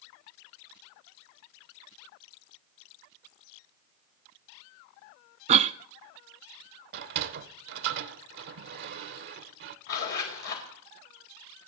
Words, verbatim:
(no speech)